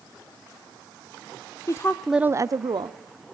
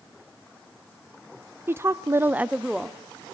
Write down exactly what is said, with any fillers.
She talked little as a rule.